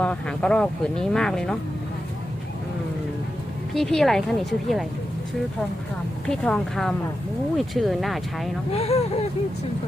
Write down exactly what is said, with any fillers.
หางกระรอกผืนนี้มากเลยเนาะพี่พี่อะไรคะนี่ชื่อพี่อะไรชื่อทองคำพี่ทองคำอุ้ยชื่อน่าใช้เนาะ